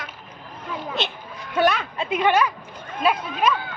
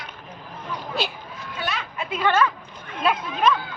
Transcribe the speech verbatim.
चला अति घड़ नेक्स्ट जीवा।